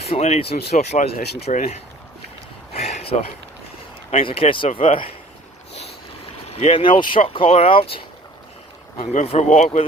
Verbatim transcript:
Definitely need some socialisation training. So I think it's a case of uh, getting the old shot collar out and going for a walk with